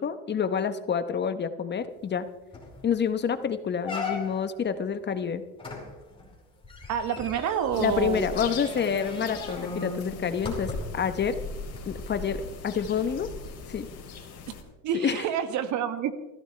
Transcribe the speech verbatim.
y luego a las cuatro volví a comer y ya. Y nos vimos una película, nos vimos Piratas del Caribe. Ah, ¿la primera o...? La primera, vamos a hacer maratón de Piratas del Caribe, entonces ayer, ¿fue ayer? ¿Ayer fue domingo? Sí. Sí, ayer fue domingo.